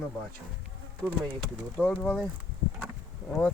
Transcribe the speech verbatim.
Ми бачимо. Тут ми їх підготовлювали. От.